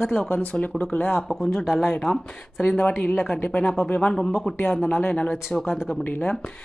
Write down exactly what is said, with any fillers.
பக்கத்தில் உட்காந்து சொல்லி கொடுக்கல. அப்போ கொஞ்சம் டல்லாகிடும். சரி இந்த வாட்டி இல்லை கண்டிப்பாக. ஏன்னா அப்போ விவான் ரொம்ப குட்டியாக இருந்தனால என்னால் வச்சு உட்காந்துக்க முடியல.